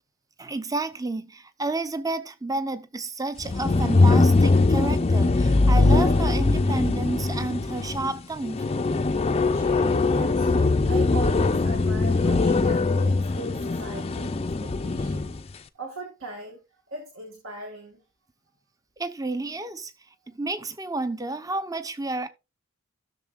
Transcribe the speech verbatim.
Exactly. Elizabeth Bennet is such a fantastic character. I love her independence and her sharp tongue. Yes, I always admire the way Tamlin thinks decisively. Oftentimes, it's inspiring. It really is. It makes me wonder how much we are